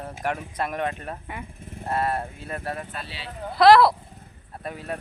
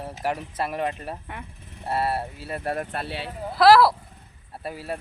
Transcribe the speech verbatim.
काढून चांगलं वाटलं. विलर दादा चालले आहे. हो हो आता विलर